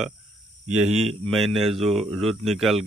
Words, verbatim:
यही मैंने जो रुत निकाल